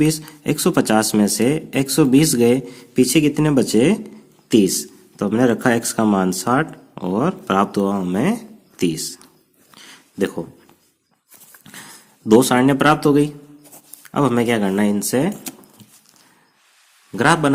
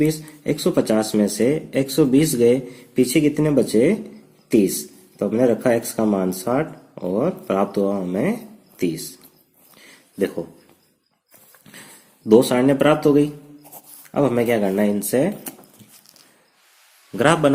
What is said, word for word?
बीस, एक सौ पचास में से एक सौ बीस गए, पीछे कितने बचे? तीस। तो हमने रखा x का मान साठ और प्राप्त हुआ हमें तीस। देखो दो सारणी प्राप्त हो गई। अब हमें क्या करना है, इनसे ग्राफ बना